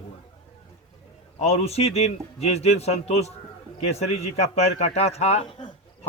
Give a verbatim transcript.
और उसी दिन जिस दिन संतोष केसरी जी का पैर कटा था,